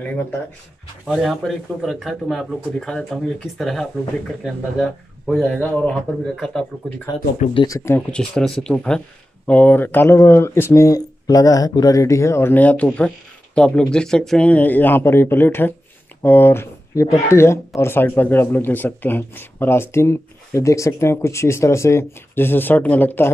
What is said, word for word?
नहीं बनता है। और यहाँ पर एक टोप रखा है तो मैं आप लोग को दिखा देता हूँ ये किस तरह है, आप लोग देख करके अंदाजा हो जाएगा। और वहाँ पर भी रखा था आप लोग को दिखाया तो आप लोग देख सकते हैं कुछ इस तरह से तोप है और कॉलर इसमें लगा है, पूरा रेडी है और नया तोप है। तो आप लोग देख सकते हैं यहाँ पर ये प्लेट है और ये पट्टी है और साइड पॉकेट आप लोग देख सकते हैं और आस्तीन ये देख सकते हैं कुछ इस तरह से जैसे शर्ट में लगता है।